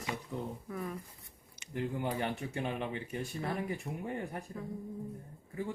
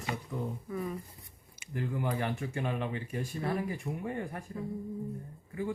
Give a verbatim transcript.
또 음. 늙음하게 안 쫓겨나려고 이렇게 열심히 음. 하는 게 좋은 거예요, 사실은. 음. 네. 그리고